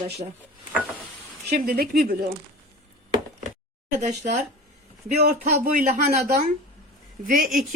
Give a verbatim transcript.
Arkadaşlar. Şimdilik bir bölüm. Arkadaşlar bir orta boy lahanadan ve iki